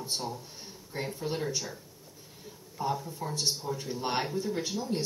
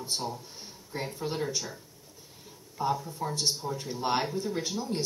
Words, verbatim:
Council Grant for Literature. Bob performs his poetry live with original music.